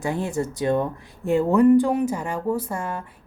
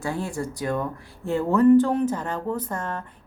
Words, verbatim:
장해졌죠. 예, 원종 잘하고사